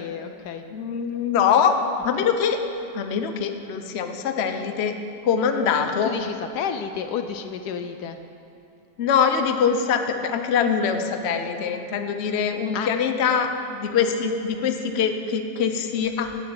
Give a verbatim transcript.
okay. No, a meno che, a meno che non sia un satellite Ma tu dici comandato. satellite o dici meteorite? No, io dico un satellite, anche la Luna è un satellite, intendo dire un Ah, pianeta di questi, di questi che, che- che si